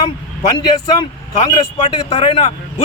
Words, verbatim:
పని చేస్తాం. కాంగ్రెస్ పార్టీకి తరైన